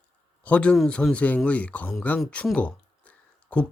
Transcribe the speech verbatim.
허준 선생의 건강 충고.